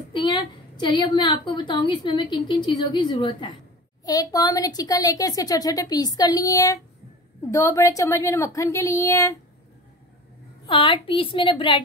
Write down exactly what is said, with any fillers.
सकती हैं। चलिए अब मैं आपको बताऊंगी इसमें हमें किन किन चीजों की जरूरत है। एक पाव मैंने चिकन लेके इसके छोटे छोटे पीस कर लिए हैं। दो बड़े चम्मच मैंने मक्खन के लिए हैं। आठ पीस मैंने ब्रेड